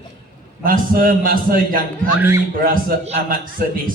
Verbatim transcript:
Masa-masa yang kami berasa amat sedih